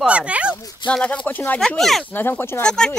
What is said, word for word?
Para. Não, nós vamos continuar de juiz. Nós vamos continuar de juiz.